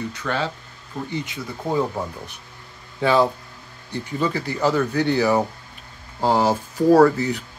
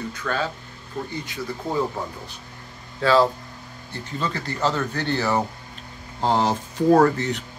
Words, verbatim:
trap for each of the coil bundles. Now, if you look at the other video, uh, four of these